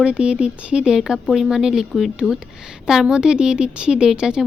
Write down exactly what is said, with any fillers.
করে দিয়ে দিচ্ছি দেড় কাপ পরিমাণে লিকুইড দুধ। তার মধ্যে দিয়ে দিচ্ছি দেড় চা চামচ